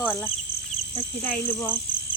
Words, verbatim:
ก่อนละแล้วสิได้หรือบ่